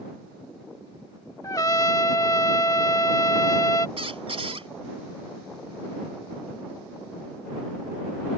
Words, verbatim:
(no speech)